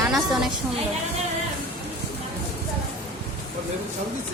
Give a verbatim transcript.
আনাস অনেক সুন্দর।